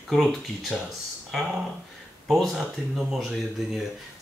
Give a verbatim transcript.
krótki czas, a poza tym no może jedynie